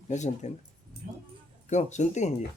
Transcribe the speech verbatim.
नहीं सुनते ना? क्यों सुनती हैं जी?